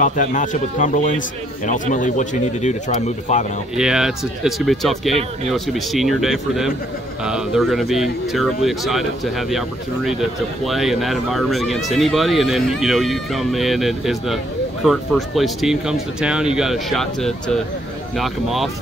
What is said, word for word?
About that matchup with Cumberland's and ultimately what you need to do to try and move to five and oh. Yeah, it's a, it's gonna be a tough game. You know, it's gonna be senior day for them. Uh, they're gonna be terribly excited to have the opportunity to, to play in that environment against anybody. And then you know you come in and as the current first place team comes to town, you got a shot to, to knock them off.